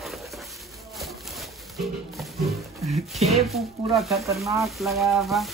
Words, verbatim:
Tape पूरा खतरनाक लगाया था।